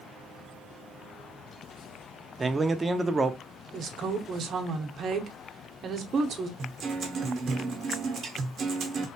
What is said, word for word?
Dangling at the end of the rope. His coat was hung on a peg, and his boots was...